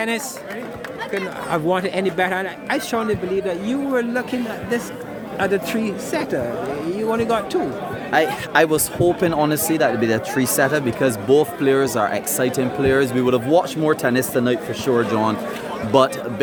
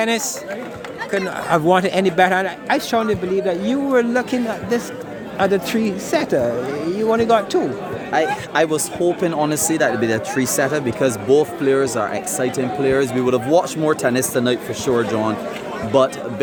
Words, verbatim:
Dennis, couldn't have wanted any better. And I strongly believe that you were looking at this other three setter. You only got two. I, I was hoping, honestly, that it would be a three-setter because both players are exciting players. We would have watched more tennis tonight for sure, John. But